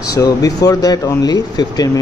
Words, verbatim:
So before that only fifteen minutes